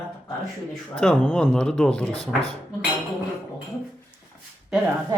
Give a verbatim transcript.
Artıkları şöyle şu an. Tamam, onları doldurursunuz. Bunları doldurup doldurup beraber